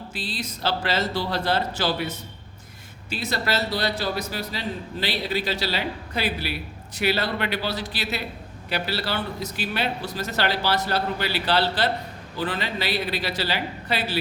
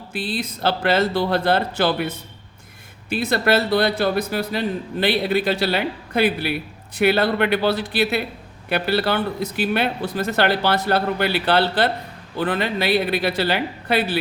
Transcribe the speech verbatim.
तीस अप्रैल दो हज़ार चौबीस तीस अप्रैल दो हज़ार चौबीस में उसने नई एग्रीकल्चर लैंड खरीद ली। छः लाख रुपए डिपॉजिट किए थे कैपिटल अकाउंट स्कीम में, उसमें से साढ़े पाँच लाख रुपए निकाल कर उन्होंने नई एग्रीकल्चर लैंड खरीद ली।